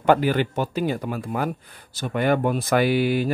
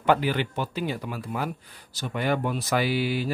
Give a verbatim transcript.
cepat di repotting ya teman-teman, supaya bonsainya